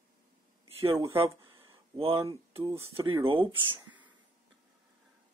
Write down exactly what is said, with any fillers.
here we have one, two, three ropes.